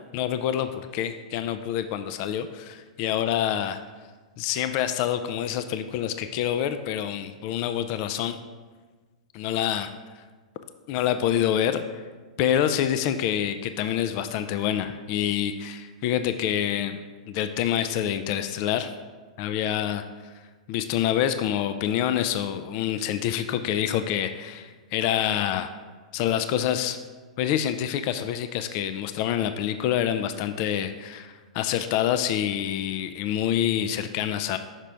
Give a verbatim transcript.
No recuerdo por qué, ya no pude cuando salió y ahora siempre ha estado como de esas películas que quiero ver, pero por una u otra razón no la, no la he podido ver, pero sí dicen que, que también es bastante buena. Y fíjate que del tema este de Interestelar, había visto una vez como opiniones o un científico que dijo que era, o sea, las cosas, pues sí, científicas o físicas que mostraban en la película eran bastante acertadas y, y muy cercanas a